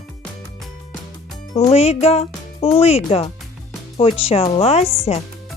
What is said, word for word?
Лига, лига, почалася